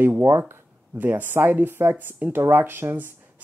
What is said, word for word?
They work, their side effects, interactions,